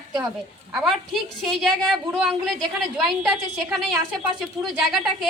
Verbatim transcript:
রাখতে হবে। আবার ঠিক সেই জায়গায় বুড়ো আঙুলের যেখানে জয়েন্ট আছে সেখানেই আশেপাশে পুরো জায়গাটাকে